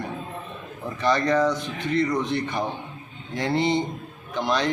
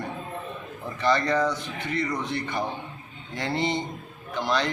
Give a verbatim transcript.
और कहा गया सुथरी रोज़ी खाओ, यानी कमाई